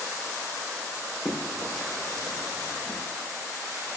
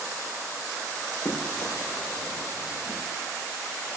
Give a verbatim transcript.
(no speech)